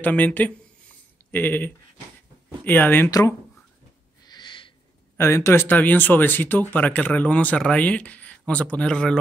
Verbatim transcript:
Directamente eh, y adentro adentro está bien suavecito para que el reloj no se raye. Vamos a poner el reloj